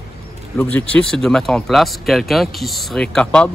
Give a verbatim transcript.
L'objectif, c'est de mettre en place quelqu'un qui serait capable